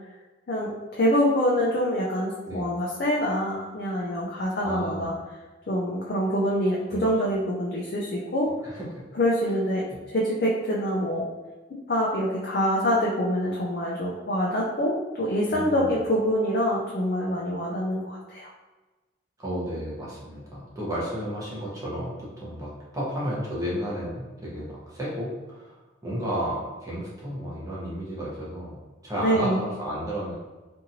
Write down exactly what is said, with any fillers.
그냥 대부분은 좀 약간 스 네. 뭔가 세다 그냥 아니면 가사가 뭔가 아. 좀 그런 부분이 부정적인 부분도 있을 수 있고 그럴 수 있는데 네. 재즈 팩트나 뭐 힙합 이렇게 가사들 보면은 정말 좀 와닿고 또 일상적인 음. 부분이라 정말 많이 와닿는 것 같아요. 어 네 맞습니다. 또 말씀하신 것처럼 보통 막 힙합 하면 저도 옛날에는 되게 막 세고 뭔가 갱스터 막 이런 이미지가 있어서 잘 안 네. 하다 항상 안 들었는